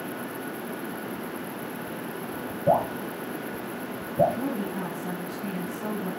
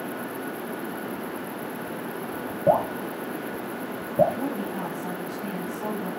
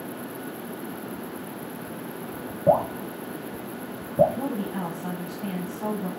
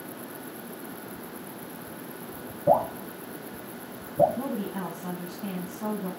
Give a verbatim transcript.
Nobody else understands solar